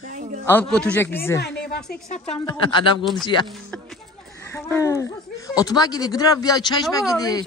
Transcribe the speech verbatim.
Alıp götürecek bizi. Adam konuşuyor. Oturma gidiyor. Güdür abi bir çay içme gidiyor.